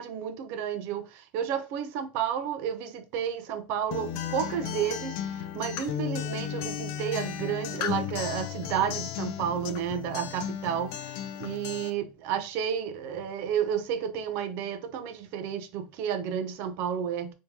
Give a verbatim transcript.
muito grande. Eu, eu já fui em São Paulo, eu visitei São Paulo poucas vezes, mas infelizmente eu visitei a grande, like, a, a cidade de São Paulo, né, da, a capital, e achei, eu, eu sei que eu tenho uma ideia totalmente diferente do que a grande São Paulo é.